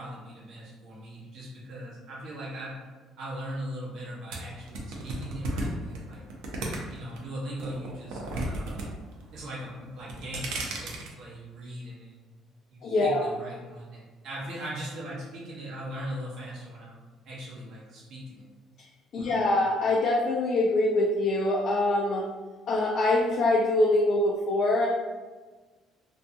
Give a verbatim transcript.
probably be the best for me just because I feel like I I learn a little better by actually speaking it rather than like you know Duolingo. You just uh, it's like a like games that you play. You read and then you pick the Yeah. right one. And I feel I just feel like speaking it. I learn a little faster when I'm actually like speaking it. Um, Yeah, I definitely agree with you. Um, uh, I've tried Duolingo before.